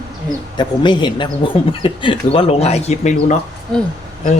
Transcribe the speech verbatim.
แต่ผมไม่เห็นนะของผมหรือว่าลงหลายคลิปไม่รู้เนาะเออเออ